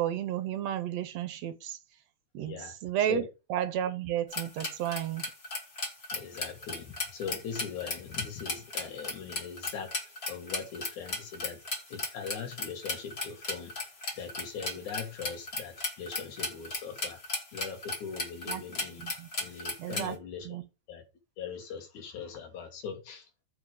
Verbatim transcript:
or you know human relationships. Yeah. It's very So fragile yet intertwined. exactly. So this is what I mean. This is uh, I mean exact of what he's trying to say, that it allows relationship to form. Like you said, without trust, that relationship will suffer. A lot of people will be living in in a kind of relationship Exactly. that is very suspicious about. So